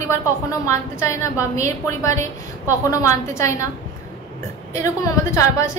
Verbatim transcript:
পরিবার কখনো মানতে চায় না বা মেয়ের পরিবারে কখনো মানতে চায় না, এরকম আমাদের চারপাশে